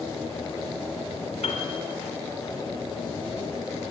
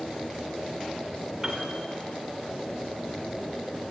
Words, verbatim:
(no speech)